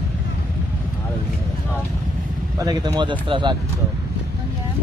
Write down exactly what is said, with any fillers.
Pada kita mau ada setelah saat itu.